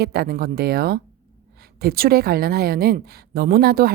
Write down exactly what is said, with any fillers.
하겠다는 건데요. 대출에 관련하여는 너무나도